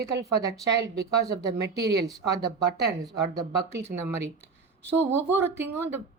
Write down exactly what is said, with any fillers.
difficult for the child because of the materials or the buttons or the buckles இந்த மாதிரி. So ஒவ்வொரு திங்கும் இந்த